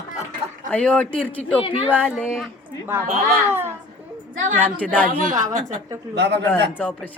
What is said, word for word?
अयो टीरची टोपी वाले बाबा आमचे दाजी दादांचं ऑपरेशन